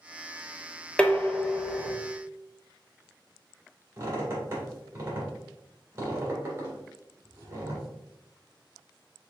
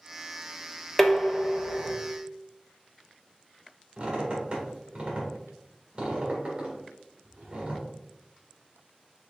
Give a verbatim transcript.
(no speech)